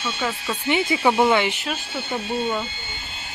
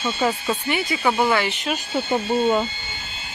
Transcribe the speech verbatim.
Какая-то косметика была, еще что-то было.